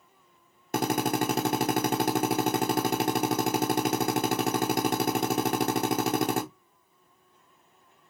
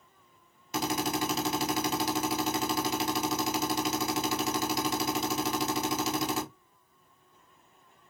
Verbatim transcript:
(no speech)